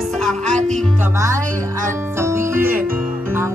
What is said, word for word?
ang ating kamay at sabihin ang